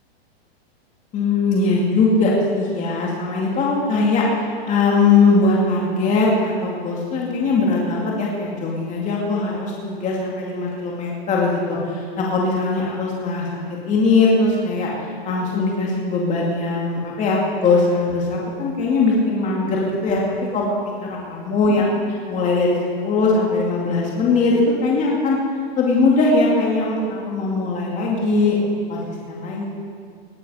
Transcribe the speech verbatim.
Mmm, iya juga sih ya, selama ini tuh aku kayak, mmm, buat target atau goals tuh kayaknya berat banget ya, kayak jogging aja aku harus tiga sampai lima kilometer gitu. Nah, kalau misalnya aku setelah sakit ini, terus kayak langsung dikasih beban yang, apa ya, goals yang besar tuh kan kayaknya bikin mager gitu ya. Tapi kalau pakai cara kamu yang mulai dari sepuluh sampai lima belas menit, itu kayaknya akan lebih mudah ya kayaknya untuk aku memulai lagi, untuk konsisten lagi.